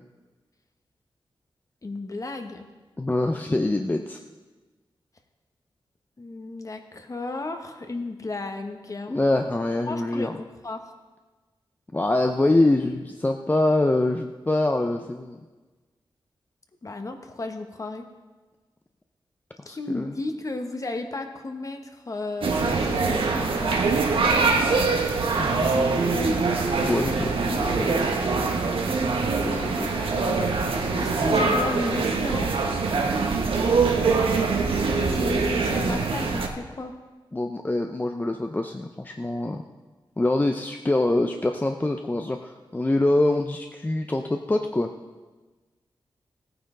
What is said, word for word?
Une blague? Oh, il est bête. Mmh, d'accord, une blague. Ah, rien Comment je voulu, pourrais hein. te croire? Bah, vous voyez, je suis sympa, euh, je parle, c'est bon. Bah non, pourquoi je vous croirais? Parce Qui me que... dit que vous n'allez pas commettre euh, un crime? C'est quoi? Bon, eh, moi je me laisserai passer, hein, franchement. euh. Regardez, c'est super, euh, super sympa notre conversation. On est là, on discute entre potes, quoi.